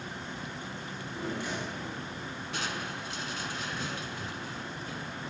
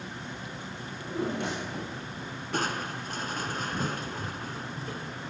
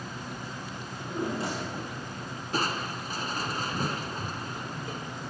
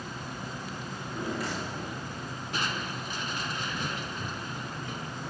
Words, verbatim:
(no speech)